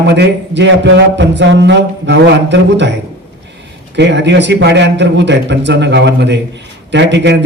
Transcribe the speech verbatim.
मध्ये जे आपल्याला पंचावन्न गावं अंतर्भूत आहेत, काही आदिवासी पाड्या अंतर्भूत आहेत पंचावन्न गावांमध्ये, त्या ठिकाणी